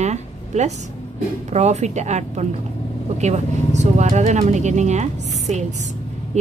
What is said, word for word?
plus profit add பண்றோம். ஓகேவா? So வரது நமக்கு என்னங்க? சேல்ஸ்.